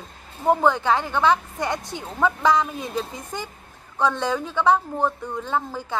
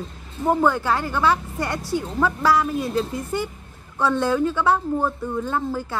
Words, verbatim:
Mua mười cái thì các bác sẽ chịu mất ba mươi nghìn tiền phí ship. Còn nếu như các bác mua từ năm mươi cái